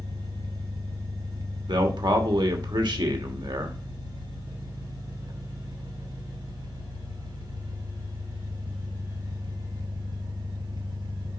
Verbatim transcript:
They'll probably appreciate them there.